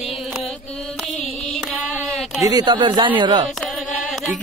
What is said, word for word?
दिदी तपाईहरु जाने हो र